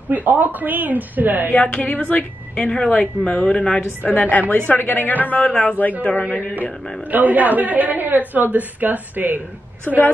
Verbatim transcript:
We all cleaned today. Yeah, Katie was like in her like mode, and I just and then Emily started getting in her mode, and I was like, darn, I need to get in my mode. Oh yeah, we came in here and it smelled disgusting. So guys.